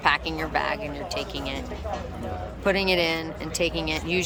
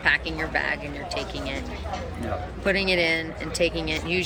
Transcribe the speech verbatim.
packing your bag and you're taking it, yeah. putting it in and taking it. Usually